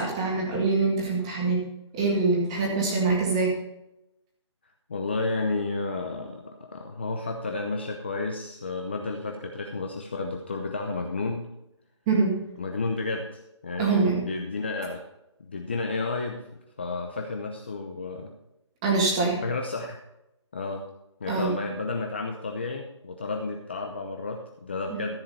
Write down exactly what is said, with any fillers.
سألت عنك قُل لي إن أنت في امتحانات، إيه الامتحانات ماشية معاك إزاي؟ والله يعني آه، هو حتى الآن ماشية كويس. آه، المادة اللي فاتت كانت رخمة بس شوية، الدكتور بتاعها مجنون. مجنون بجد. يعني هم بيدينا بيدينا اي اي ففاكر نفسه. أينشتاين. فاكر نفسه اه يعني بدل آه. ما بدل ما يتعامل طبيعي وطردني بتاع أربع مرات ده ده بجد.